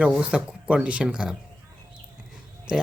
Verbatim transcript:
অবস্থা খুব কন্ডিশন খারাপ। তাই